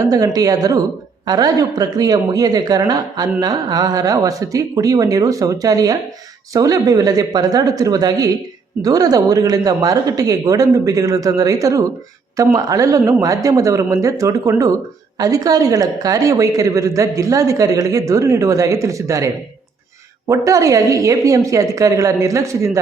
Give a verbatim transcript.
ಹನ್ನೊಂದು ಗಂಟೆಯಾದರೂ ಹರಾಜು ಪ್ರಕ್ರಿಯೆ ಮುಗಿಯದ ಕಾರಣ ಅನ್ನ, ಆಹಾರ, ವಸತಿ, ಕುಡಿಯುವ ನೀರು, ಶೌಚಾಲಯ ಸೌಲಭ್ಯವಿಲ್ಲದೆ ಪರದಾಡುತ್ತಿರುವುದಾಗಿ ದೂರದ ಊರುಗಳಿಂದ ಮಾರುಕಟ್ಟೆಗೆ ಗೋಡಂಬಿ ಬೀಜಗಳನ್ನು ತಂದ ರೈತರು ತಮ್ಮ ಅಳಲನ್ನು ಮಾಧ್ಯಮದವರ ಮುಂದೆ ತೋಡಿಕೊಂಡು ಅಧಿಕಾರಿಗಳ ಕಾರ್ಯವೈಖರಿ ವಿರುದ್ಧ ಜಿಲ್ಲಾಧಿಕಾರಿಗಳಿಗೆ ದೂರು ನೀಡುವುದಾಗಿ ತಿಳಿಸಿದ್ದಾರೆ. ಒಟ್ಟಾರೆಯಾಗಿ ಎಪಿಎಂಸಿ ಅಧಿಕಾರಿಗಳ ನಿರ್ಲಕ್ಷ್ಯದಿಂದ